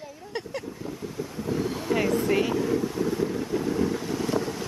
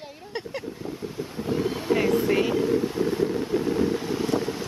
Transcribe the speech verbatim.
I see.